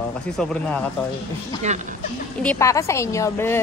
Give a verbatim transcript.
Kasi sobrang nakakatawa yun. Hindi para sa inyo, bro.